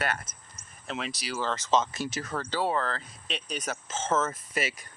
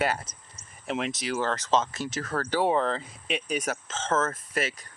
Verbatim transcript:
that. And when you are walking to her door, it is a perfect